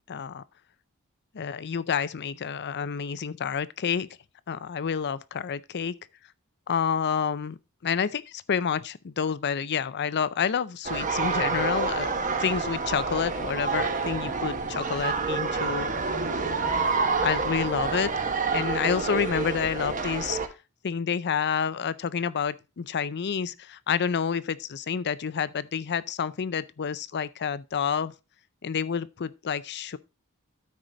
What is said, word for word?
Uh, uh, you guys make a amazing carrot cake. Uh, I really love carrot cake. Um, and I think it's pretty much those. But yeah, I love I love sweets in general. Uh, things with chocolate, whatever thing you put chocolate into, I really love it. And I also remember that I love this thing they have uh, talking about Chinese. I don't know if it's the same that you had, but they had something that was like a dove, and they would put like sugar.